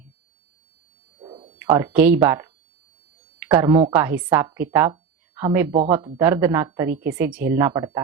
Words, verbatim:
और कई बार कर्मों का हिसाब किताब हमें बहुत दर्दनाक तरीके से झेलना पड़ता है।